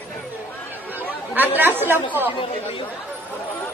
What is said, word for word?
Atrás lang po.